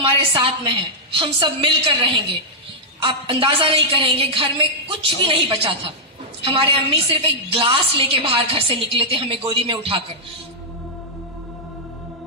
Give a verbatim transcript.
हमारे साथ में है, हम सब मिलकर रहेंगे। आप अंदाजा नहीं करेंगे, घर में कुछ भी नहीं बचा था। हमारे अम्मी सिर्फ एक ग्लास लेके बाहर घर से निकले थे, हमें गोदी में उठाकर।